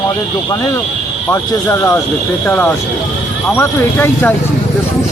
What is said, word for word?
আমাদের দোকানে পারচেজাররা আসবে, ক্রেতারা আসবে। আমরা তো এটাই চাইছি যে